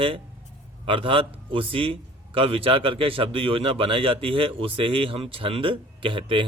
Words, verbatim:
है, अर्थात उसी का विचार करके शब्द योजना बनाई जाती है, उसे ही हम छंद कहते हैं।